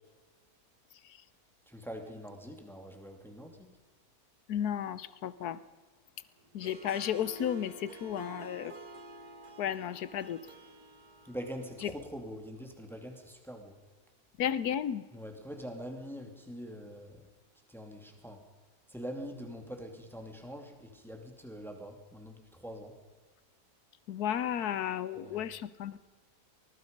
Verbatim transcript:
Tu veux faire les pays nordiques? Ben, on va jouer aux pays nordiques. Non, je crois pas. J'ai pas, j'ai Oslo, mais c'est tout, hein. Euh, ouais, non, j'ai pas d'autres. Bergen, c'est J'ai trop trop beau. Il y a une ville qui s'appelle Bergen, c'est super beau. Bergen? Ouais, parce qu'en fait, j'ai un ami euh, qui, euh, qui était en échange. Enfin, c'est l'ami de mon pote avec qui j'étais en échange et qui habite euh, là-bas, maintenant depuis trois ans. Waouh! Ouais, je Et suis en train de